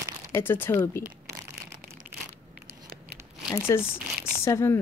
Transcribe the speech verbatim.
It's a Toby. And it says seven